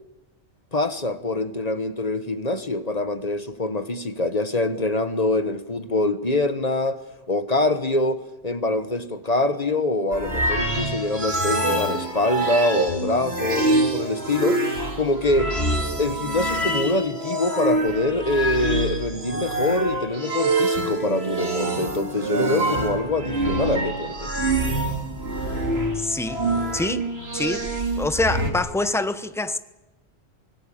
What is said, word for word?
pasa por entrenamiento en el gimnasio para mantener su forma física, ya sea entrenando en el fútbol pierna o cardio, en baloncesto cardio o a lo mejor incluso llegando a entrenar espalda o brazos por el estilo. Como que el gimnasio es como un aditivo para poder eh, rendir mejor y tener mejor físico para tu deporte. Entonces yo lo veo como algo adicional al deporte. Sí, sí, sí. O sea, bajo esa lógica